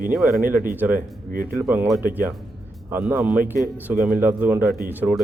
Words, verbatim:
ഇനി വരണില്ല ടീച്ചറെ, വീട്ടിൽ പെങ്ങളൊറ്റയ്ക്കാണ്. അന്ന് അമ്മയ്ക്ക് സുഖമില്ലാത്തത് കൊണ്ട് ആ ടീച്ചറോട്